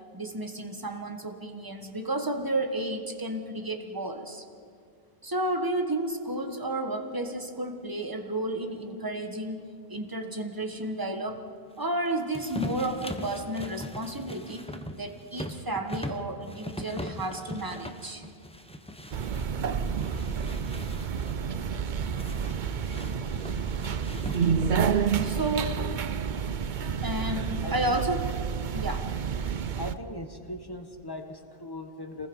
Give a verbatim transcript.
dismissing someone's opinions because of their age can create walls. So, do you think schools or workplaces could play a role in encouraging intergenerational dialogue, or is this more of a personal responsibility that each family or individual has to manage? Exactly. So, and I also, yeah. I think institutions like schools and